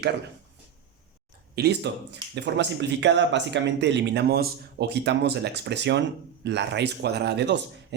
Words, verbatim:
Y listo. De forma simplificada, básicamente eliminamos o quitamos de la expresión la raíz cuadrada de dos.